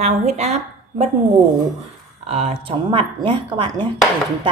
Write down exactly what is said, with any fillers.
cao huyết áp, mất ngủ, uh, chóng mặt nhé các bạn nhé, để chúng ta